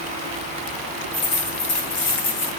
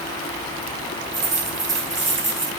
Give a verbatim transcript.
(no speech)